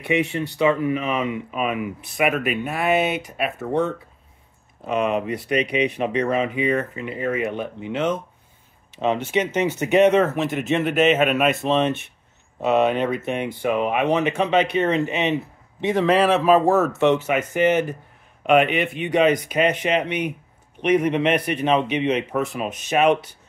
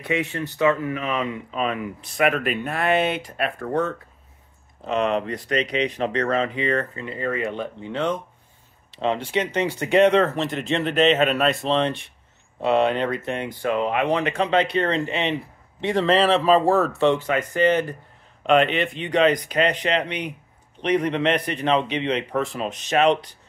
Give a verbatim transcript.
Vacation starting on on Saturday night after work. Uh, be a staycation. I'll be around here. If you're in the area, let me know. Um, just getting things together. Went to the gym today. Had a nice lunch uh, and everything. So I wanted to come back here and and be the man of my word, folks. I said uh, if you guys cash at me, please leave a message and I'll give you a personal shout.